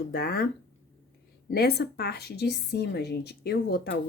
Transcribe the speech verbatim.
ajudar. Nessa parte de cima, gente, eu vou estar